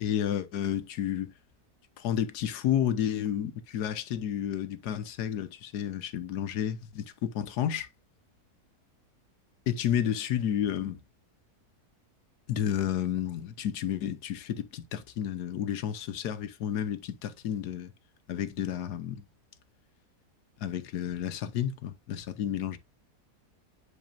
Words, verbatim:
et euh, euh, tu, tu prends des petits fours ou, des, ou tu vas acheter du, euh, du pain de seigle, tu sais, euh, chez le boulanger, et tu coupes en tranches et tu mets dessus du, euh, de, euh, tu, tu, mets, tu fais des petites tartines de- où les gens se servent, ils font eux-mêmes les petites tartines de, avec de la, avec le- la sardine, quoi. La sardine mélange.